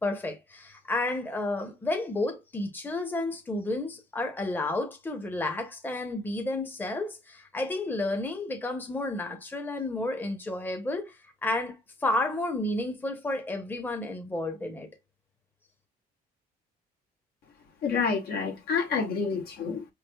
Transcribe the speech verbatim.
Perfect. And uh, when both teachers and students are allowed to relax and be themselves, I think learning becomes more natural and more enjoyable and far more meaningful for everyone involved in it. Right, right. I agree with you.